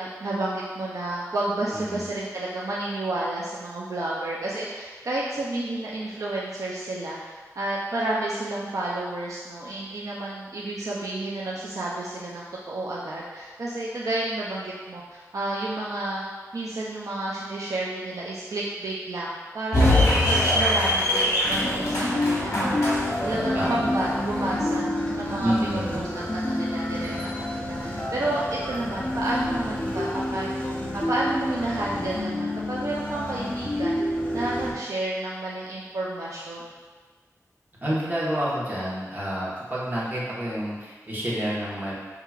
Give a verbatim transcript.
nabanggit mo na huwag basta-basta Mm. rin talagang maniniwala sa mga vlogger. Kasi kahit sabihin na influencer sila at marami silang followers 'no, eh, hindi naman ibig sabihin na nagsasabi sila ng totoo agad. Kasi kagaya ng nabanggit mo, ah, yung mga minsan yung mga shine-share din nila is clickbait lang para mas marami din yung manonood sa kanila at talagang Tama. mamba bumasa ng mga Mm. pinupost at ano nila, nire-react nila. Pero ito naman, paano naman ba kapag ah, paano mo hina-handle naman kapag meron kang kaibigan na nag-share ng maling impormasyon? Ang ginagawa ko diyan, ah, kapag nakita ko yung i-shinare ng ma